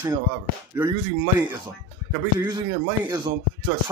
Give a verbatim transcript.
However, you're using moneyism. You're using your moneyism to attract